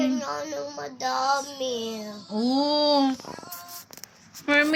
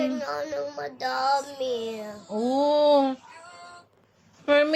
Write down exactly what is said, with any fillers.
Kailangan ng madami. Oo.